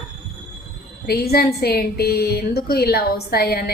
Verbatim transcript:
reasons ఏంటి, ఎందుకు ఇలా వస్తాయి అనే